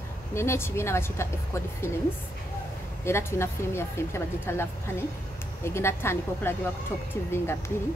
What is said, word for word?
nene ekibiina bakiyita F-Code Films era tulina film yaffe empya bagiyita Love Pane egenda tutandika okulagibwa ku Top T V nga bbiri